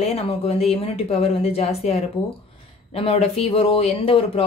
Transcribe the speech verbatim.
நமக்கு வந்து immunity power வந்து ஜாஸ்தியா இருப்போ நம்மளோட ஃபீவரோ எந்த ஒரு